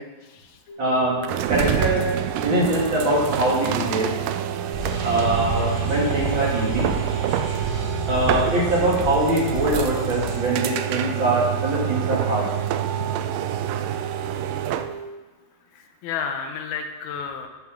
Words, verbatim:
Uh, character isn't just about how we behave uh, when things are easy. Uh, it's about how we hold ourselves when these things are when the things are hard. Yeah, I mean, like, uh,